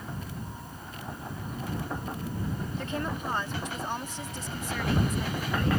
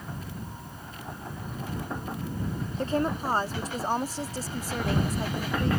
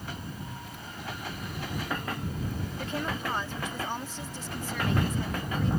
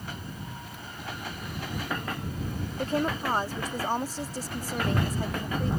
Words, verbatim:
There came a pause, which was almost as disconcerting as had been the previous.